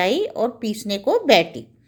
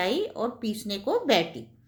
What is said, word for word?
और पीसने को बैटी।